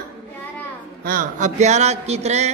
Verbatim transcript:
प्यारा। हाँ, अब प्यारा की तरह